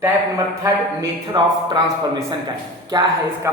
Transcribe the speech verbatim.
type number third, method of transformation का क्या है इसका